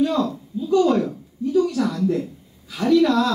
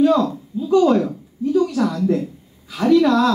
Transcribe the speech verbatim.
무거워요. 이동이 잘 안 돼. 발이나